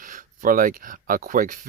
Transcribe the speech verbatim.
for like a quick